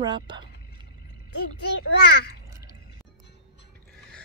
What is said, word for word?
wrap.